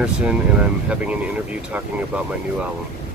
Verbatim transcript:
And I'm having an interview talking about my new album.